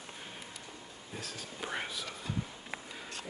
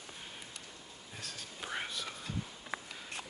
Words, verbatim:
This is impressive.